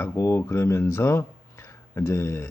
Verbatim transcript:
하고 그러면서 이제